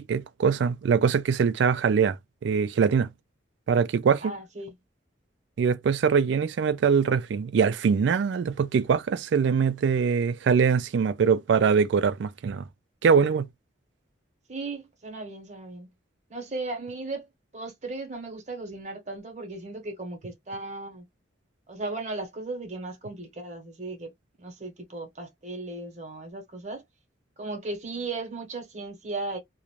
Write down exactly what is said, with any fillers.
¿Qué cosa? La cosa es que se le echaba jalea, eh, gelatina, para que cuaje. Ah, sí. Y después se rellena y se mete al refri. Y al final, después que cuaja, se le mete jalea encima, pero para decorar más que nada. Qué bueno igual. Sí, suena bien, suena bien. No sé, a mí de postres no me gusta cocinar tanto porque siento que como que está, o sea, bueno, las cosas de que más complicadas, así de que, no sé, tipo pasteles o esas cosas, como que sí es mucha ciencia